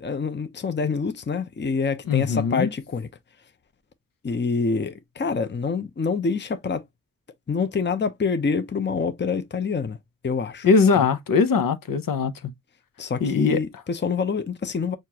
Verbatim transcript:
São uns dez minutos, né? E é que tem essa Uhum. parte icônica. E, cara, não, não deixa pra. Não tem nada a perder pra uma ópera italiana, eu acho. Exato, exato, exato. Só E, que o pessoal não valoriza. Assim, não,